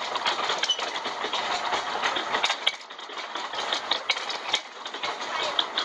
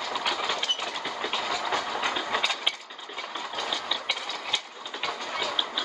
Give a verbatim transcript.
(no speech)